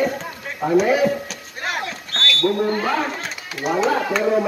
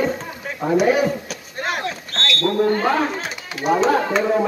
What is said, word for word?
Panes, bumumba, wala pero